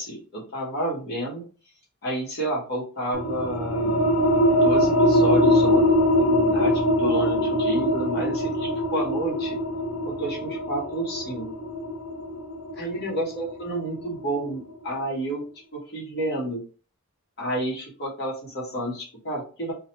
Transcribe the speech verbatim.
Eu tava vendo, aí, sei lá, faltava dois episódios ontem pra terminar, tipo, durante o dia, mas assim, tipo, à noite, eu tô acho que uns quatro ou cinco. Aí o negócio tava ficando muito bom. Aí eu, tipo, fui vendo. Aí ficou aquela sensação de, tipo, cara, por que